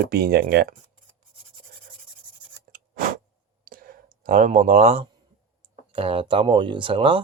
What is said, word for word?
變形嘅。大家望到啦，誒打磨完成啦。